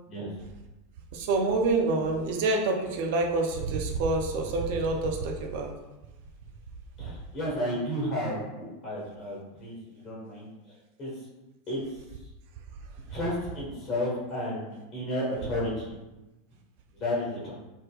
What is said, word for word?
So moving on, is there a topic you'd like us to discuss or something you want us to talk about? Yes, I do have. As uh, please, if you don't mind, is it's trust in self and inner authority. That is the topic.